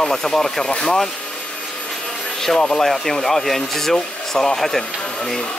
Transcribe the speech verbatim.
الله تبارك الرحمن. الشباب الله يعطيهم العافية انجزوا صراحة، يعني